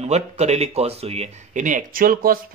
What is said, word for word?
convert કરેલી cost જોઈએ, એની actual cost